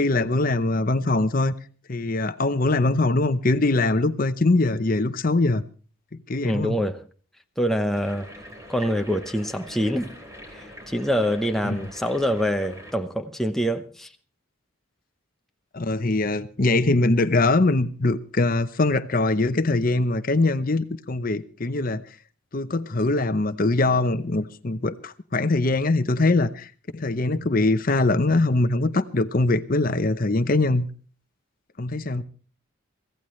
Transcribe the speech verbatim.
Đi là vẫn làm ờ, văn phòng thôi. Thì ờ, ông vẫn làm văn phòng đúng không? Kiểu đi làm lúc ờ, chín giờ về lúc sáu giờ, kiểu Ừ, vậy đúng đúng không? rồi. Tôi là con người của chín sáu chín. chín giờ đi Ừ. làm, sáu giờ về, tổng cộng chín tiếng. Ờ, thì ờ, vậy thì mình được đỡ, mình được ờ, phân rạch ròi giữa cái thời gian mà cá nhân với công việc. Kiểu như là tôi có thử làm mà tự do một, một khoảng thời gian á, thì tôi thấy là cái thời gian nó cứ bị pha lẫn á, không mình không có tách được công việc với lại ờ, thời gian cá nhân. Ông thấy sao?